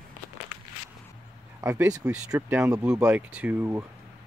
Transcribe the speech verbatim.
I've basically stripped down the blue bike to